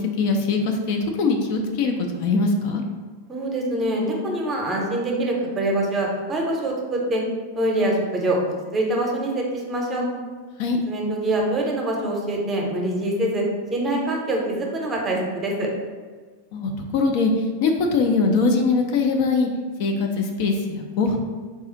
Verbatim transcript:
付や生活で特に気をつけることはありますか？そうですね。猫には安心できる隠れ場所や高い場所を作って、トイレや食事を落ち着いた場所に設置しましょう。はい。爪研ぎやトイレの場所を教えて無理強いせず、信頼関係を築くのが大切です。あところで、猫と犬を同時に迎える場合、生活スペースやご飯